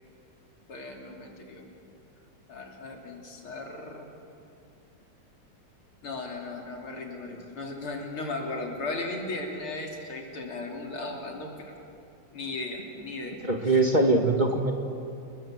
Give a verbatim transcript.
Deja de pensar. No, no, no, no, me rindo, me rindo. No, no, no me acuerdo. Probablemente alguna vez haya visto en algún lado random, pero ni idea, ni idea. Creo que salió en un documento.